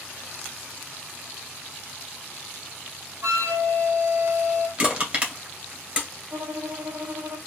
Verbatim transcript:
(no speech)